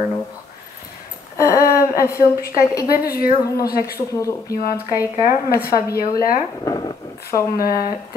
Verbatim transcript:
nog. Um, en filmpjes kijken. Ik ben dus weer Holland's Next Topmodel opnieuw aan het kijken. Met Fabiola. Van uh,